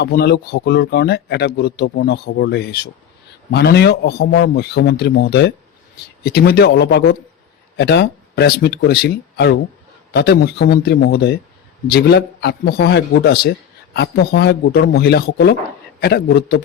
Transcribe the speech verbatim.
আপোনালোক সকলোৰ কাৰণে এটা গুৰুত্বপূৰ্ণ খবৰ লৈ আহিছোঁ। মাননীয় অসমৰ মুখ্যমন্ত্ৰী মহোদয়ে ইতিমধ্যে অলপ আগত এটা প্ৰেছ মিট কৰিছিল আৰু তাতে মুখ্যমন্ত্ৰী মহোদয়ে যিবিলাক আত্মসহায়ক গোট আছে আত্মসহায়ক গোটৰ মহিলাসকলক এটা গুৰুত্ব